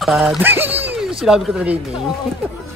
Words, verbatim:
Sinabi ko talaga yun eh.